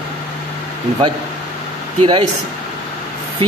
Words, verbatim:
Ele vai tirar esse